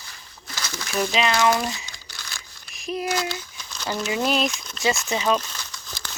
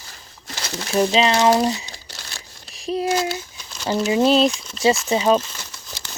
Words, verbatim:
go down here underneath just to help